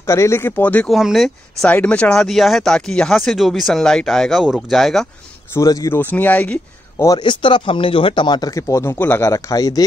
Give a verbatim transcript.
करेले के पौधे को हमने साइड में चढ़ा दिया है ताकि यहाँ से जो भी सनलाइट आएगा वो रुक जाएगा, सूरज की रोशनी आएगी। और इस तरफ हमने जो है टमाटर के पौधों को लगा रखा है। ये